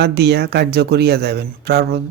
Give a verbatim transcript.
দিয়া কার্য করিয়া যাবেন।